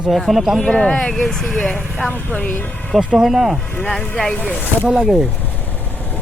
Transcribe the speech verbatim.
এখনো কাম করো? গেছি কাম করি। কষ্ট হয় না? না, যাই যে। কত লাগে?